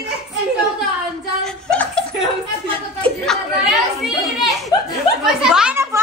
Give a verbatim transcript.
Ikaw ka, Anjal. Ay, pagkakabila na. Buwan na, buwan.